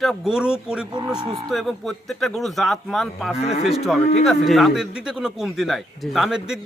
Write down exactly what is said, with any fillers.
প্রত্যেকটা গরু পরিপূর্ণ সুস্থ এবং প্রত্যেকটা গরু জাত মান পার্সেন্টে শ্রেষ্ঠ হবে, ঠিক আছে? জাতের দিকে কোনো কমতি নাই, দামের দিক